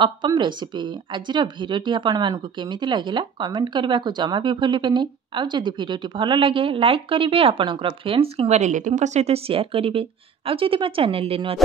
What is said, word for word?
Appam recipe आज भिडियोटी आपको केमिति लगिला कमेंट करने को जमा भी भूलिबेनी। आउ जदि भिडियोटी भल लगे लाइक करेंगे, आपणकर फ्रेंड्स किंबा रिलेटिव सहित शेयर करेंगे। आउ जदि मो चैनल नुआ